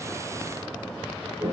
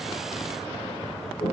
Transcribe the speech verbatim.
(no speech)